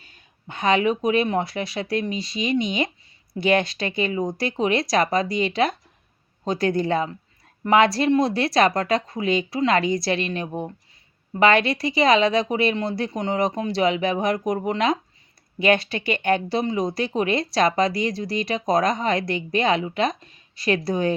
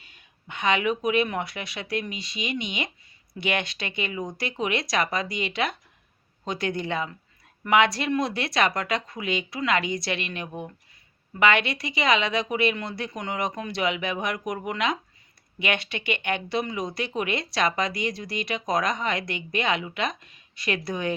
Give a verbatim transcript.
ভালো করে মশলার সাথে মিশিয়ে নিয়ে গ্যাসটাকে লোতে করে চাপা দিয়ে এটা হতে দিলাম। মাঝের মধ্যে চাপাটা খুলে একটু নাড়িয়ে চাড়িয়ে নেব। বাইরে থেকে আলাদা করে এর মধ্যে কোনো রকম জল ব্যবহার করব না। গ্যাসটাকে একদম লোতে করে চাপা দিয়ে যদি এটা করা হয় দেখবে আলুটা সেদ্ধ হয়ে